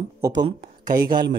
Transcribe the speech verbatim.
ഒപ്പം കൈകാൽ